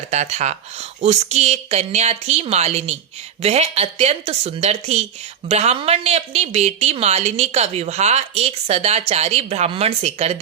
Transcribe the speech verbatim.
करता था। उसकी एक कन्या थी मालिनी, वह अत्यंत सुंदर थी। ब्राह्मण ने अपनी बेटी मालिनी का विवाह एक सदाचारी ब्राह्मण से कर दिया।